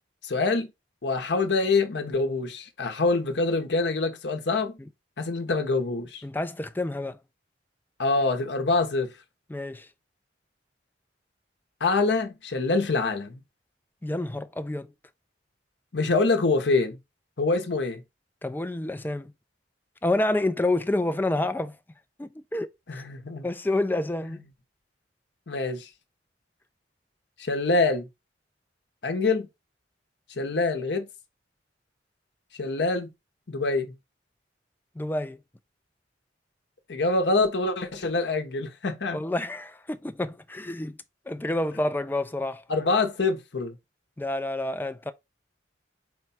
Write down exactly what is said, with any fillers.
سؤال، وهحاول بقى ايه ما تجاوبوش، هحاول بقدر الامكان اجيب لك سؤال صعب بحيث ان انت ما تجاوبوش. انت عايز تختمها بقى؟ اه تبقى أربعة صفر. ماشي. اعلى شلال في العالم. يا نهار ابيض. مش هقول لك هو فين، هو اسمه ايه؟ طب قول الاسامي. او انا يعني انت لو قلت لي هو فين انا هعرف. بس قول لي اسامي. ماشي. شلال انجل، شلال غطس، شلال دبي. دبي. اجابه غلط، هو شلال انجل. والله. انت كده بتهرج بقى بصراحة. أربعة صفر. لا لا لا انت